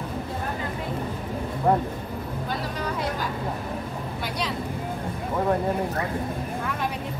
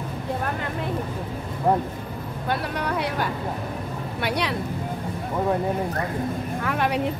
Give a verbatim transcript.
Llévame a México. ¿Cuándo? ¿Cuándo me vas a llevar? Ya. Mañana. Hoy mañana y noche. Ah, va a venir.